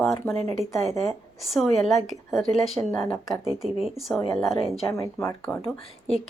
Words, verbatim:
ಅವ್ರ ಮನೆ ನಡೀತಾ ಇದೆ. ಸೊ ಎಲ್ಲ ರಿಲೇಷನ್ನ ನಾವು ಕರೆದಿದ್ದೀವಿ. ಸೊ ಎಲ್ಲರೂ ಎಂಜಾಯ್ಮೆಂಟ್ ಮಾಡಿಕೊಂಡು ಈ